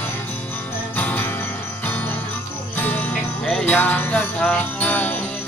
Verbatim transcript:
Eyang Gagah